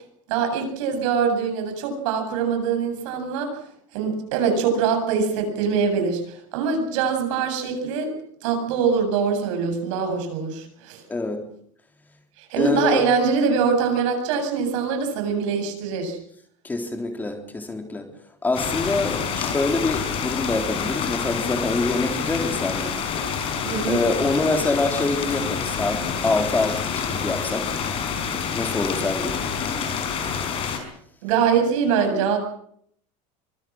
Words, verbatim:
daha ilk kez gördüğün ya da çok bağ kuramadığın insanla hani evet çok rahat da hissettirmeyebilir. Ama cazbar şekli tatlı olur, doğru söylüyorsun, daha hoş olur. Evet. Hem de yani, daha eğlenceli de bir ortam yaratacağı için insanları da samimileştirir. Kesinlikle, kesinlikle. Aslında böyle bir durum da yapabiliriz. Mesela biz zaten iyi yöneteceğiz mesela. Ee, onu mesela şey yaparız, saat altı altı yapsak. Nasıl olur sence? Gayet iyi bence.